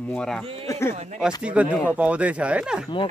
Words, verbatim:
मोरा अस्तिको दुःख पाउँदैछ हैन। म